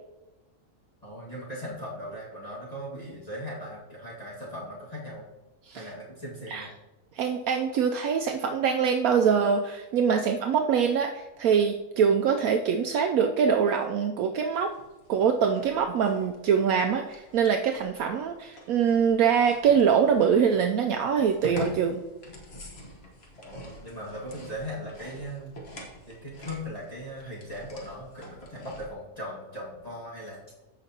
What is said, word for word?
Ồ, nhưng mà cái sản phẩm đầu ra của nó nó có bị giới hạn là kiểu hai cái sản phẩm nó có khác nhau hay là nó cũng xem xem nhau? An An chưa thấy sản phẩm đan len bao giờ, nhưng mà sản phẩm móc len á thì trường có thể kiểm soát được cái độ rộng của cái móc, của từng cái móc mà trường làm á, nên là cái thành phẩm ừm, ra cái lỗ nó bự hay là nó nhỏ thì tùy vào trường. Ồ, nhưng mà nó có bị giới hạn là cái cái kích thước hay là cái hình dáng của nó kiểu có thể bóc được vòng tròn tròn vo hay là